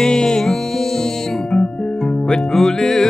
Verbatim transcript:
What will it